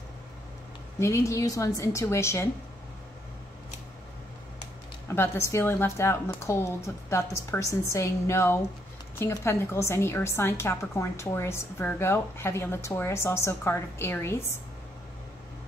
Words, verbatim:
Needing to use one's intuition about this feeling left out in the cold, about this person saying no. King of Pentacles, any earth sign, Capricorn, Taurus, Virgo, heavy on the Taurus, also card of Aries.